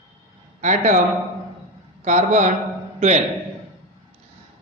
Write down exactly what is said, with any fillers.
atom carbon twelve.